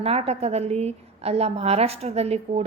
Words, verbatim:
ಕರ್ನಾಟಕದಲ್ಲಿ ಅಲ್ಲ ಮಹಾರಾಷ್ಟ್ರದಲ್ಲಿ ಕೂಡ